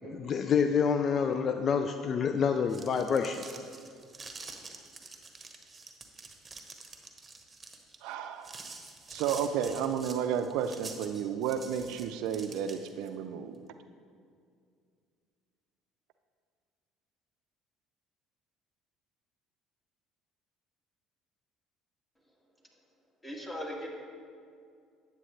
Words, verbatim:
They, they're on another, another, another vibration. So, okay, I'm gonna, I got a question for you. What makes you say that it's been removed? He's trying to get